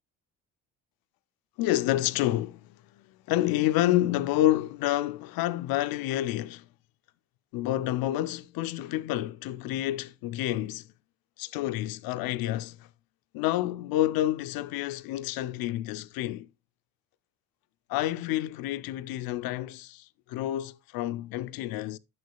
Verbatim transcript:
Yes, that's true. And even the boredom had value earlier. Boredom moments pushed people to create games, stories, or ideas. Now boredom disappears instantly with a screen. I feel creativity sometimes grows from emptiness